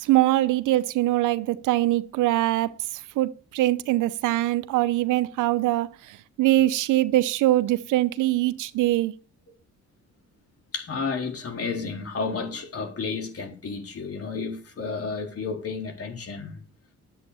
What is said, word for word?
Small details, you know, like the tiny crabs, footprint in the sand, or even how the waves shape the shore differently each day. Ah, it's amazing how much a place can teach you. You know, if uh, if you're paying attention,